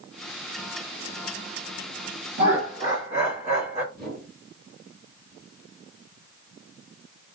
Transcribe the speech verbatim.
(no speech)